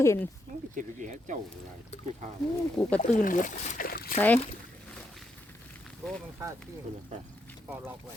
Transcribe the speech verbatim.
เห็นกูกระตื่นหมดใช่โอ้มันฆ่าที่พอล็อกไว้